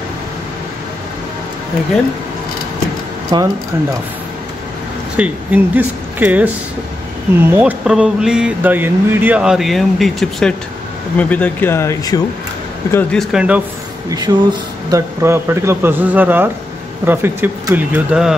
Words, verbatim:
again on and off. See, in this case, most probably the NVIDIA or A M D chipset may be the uh, issue, because these kind of issues, that particular processor or graphic chip will give the